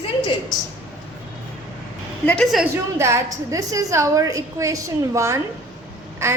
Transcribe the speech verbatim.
isn't it? Let us assume that this is our equation one